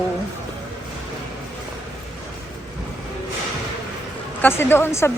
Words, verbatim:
Kasi doon sa